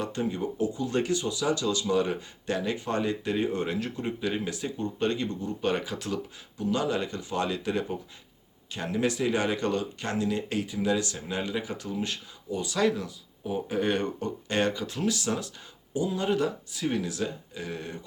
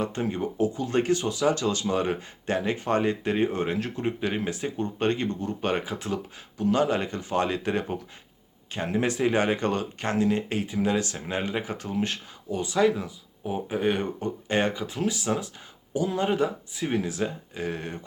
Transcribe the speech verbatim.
Anlattığım gibi okuldaki sosyal çalışmaları, dernek faaliyetleri, öğrenci kulüpleri, meslek grupları gibi gruplara katılıp bunlarla alakalı faaliyetler yapıp kendi mesleğiyle alakalı kendini eğitimlere, seminerlere katılmış olsaydınız, o, e, o, eğer katılmışsanız onları da C V'nize e,